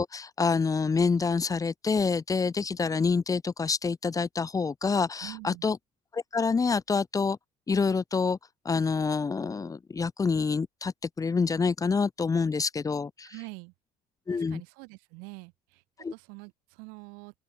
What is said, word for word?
あの、面談されて、で、できたら認定とかしていただいた方が、うん。あと、これからね、後々色々と、あの、役に立ってくれるんじゃないかなと思うんですけど。はい。うん。確かにそうですね。ちょはい。っとそのその